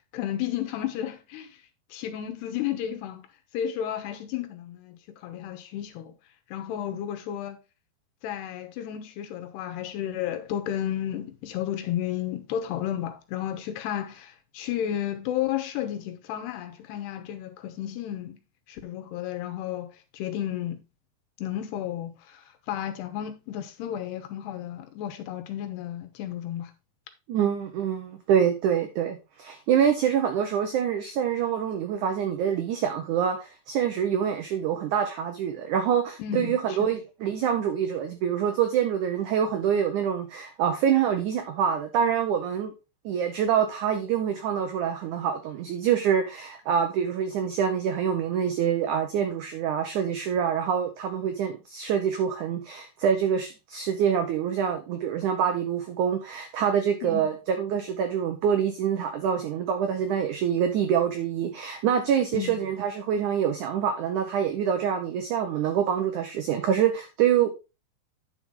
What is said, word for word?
可能毕竟他们是提供资金的这一方，所以说还是尽可能的去考虑他的需求。然后如果说在最终取舍的话，还是多跟小组成员多讨论吧，然后去看，去多设计几个方案，去看一下这个可行性是如何的，然后决定能否把甲方的思维很好的落实到真正的建筑中吧。嗯嗯，对对对，因为其实很多时候现实现实生活中你会发现你的理想和现实永远是有很大差距的。然后对于很多理想主义者，就比如说做建筑的人，他有很多有那种啊、呃、非常有理想化的，当然我们也知道他一定会创造出来很好的东西，就是啊、呃，比如说像像那些很有名的那些啊、呃、建筑师啊、设计师啊，然后他们会建设计出很在这个世世界上，比如像你，比如像巴黎卢浮宫，它的这个整个是在这种玻璃金字塔造型的，包括它现在也是一个地标之一。那这些设计人他是非常有想法的，那他也遇到这样的一个项目，能够帮助他实现。可是对于